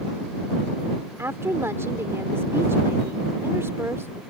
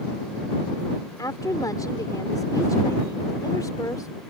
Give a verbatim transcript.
After lunch and dinner, the speech ended, interspersed